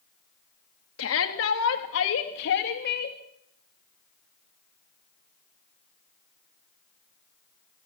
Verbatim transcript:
Ten dollars? Are you kidding me?